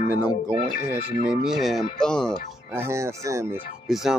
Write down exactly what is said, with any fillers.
And I'm going in, she made me ham, uh, a ham sandwich. Bitch, I'm